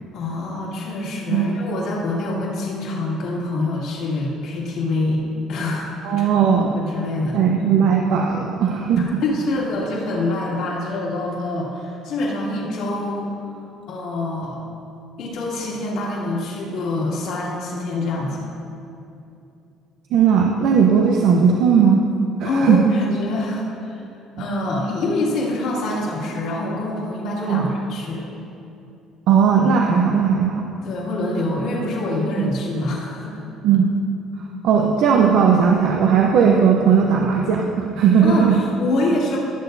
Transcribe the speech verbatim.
哦，确实，因为我在国内我会经常跟朋友去 K-T-V 唱歌哦，之类的。那也是麦霸了。是的，就很麦霸，就是我跟我朋友基本上一周，呃，一周七天，大概能去个三四天这样子。天呐，那你不会嗓子痛吗？哦，感觉，呃，因为一次也是唱三个小时，然后我跟我朋友一般就两个人去，哦，那还好，那还好。对，会轮流，因为不是我一个人去嘛。嗯，哦，这样的话，我想起来，我还会和朋友打麻将。嗯，我也是